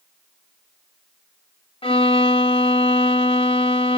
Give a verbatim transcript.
(no speech)